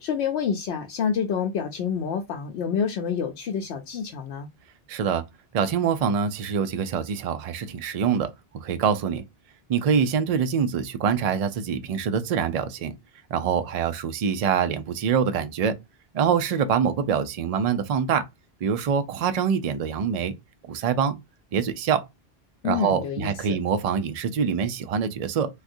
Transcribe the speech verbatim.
顺便问一下，像这种表情模仿有没有什么有趣的小技巧呢？是的，表情模仿呢，其实有几个小技巧还是挺实用的，我可以告诉你。你可以先对着镜子去观察一下自己平时的自然表情，然后还要熟悉一下脸部肌肉的感觉，然后试着把某个表情慢慢的放大，比如说夸张一点的扬眉、鼓腮帮、咧嘴笑。然嗯，后你还可以有意思。模仿影视剧里面喜欢的角色，